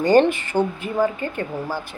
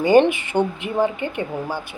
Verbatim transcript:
main সবজি market এবং মাছের